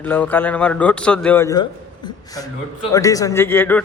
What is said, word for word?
એટલે કાલે મારે દોઢસો જ દેવા જોઈએ, અઢીસો ની જગ્યાએ દોઢસો